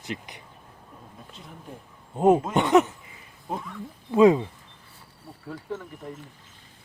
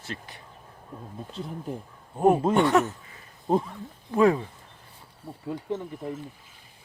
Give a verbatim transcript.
찍. 어, 먹질한데. 어, 뭐야 이거? 어, 뭐야 이거? 뭐 별 빼는 게 다 있네.